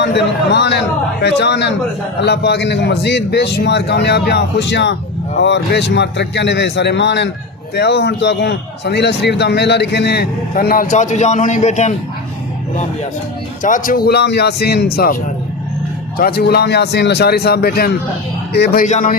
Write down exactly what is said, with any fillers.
मान पहचान अल्लाह पाक इन्हें मजीद बेशुमार कामयाबियाँ खुशियाँ और बेशुमार तरक्कियाँ देवे सारे मान तो आओ हम तो आगू संदीला शरीफ का मेला दिखे ने सर नाल चाचू जान होनी बैठन चाचू गुलाम यासीन साहब चाचू गुलाम यासीन लशारी साहब बैठन ये भाई जान होनी